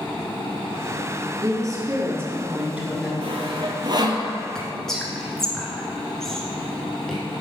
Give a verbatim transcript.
with the spirits according to a method.